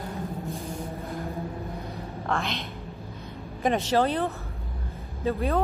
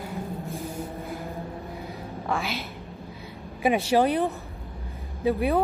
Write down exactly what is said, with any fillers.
I'm gonna show you the view